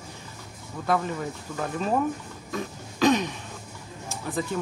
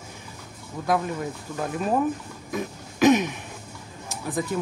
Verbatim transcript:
Выдавливаете туда лимон, затем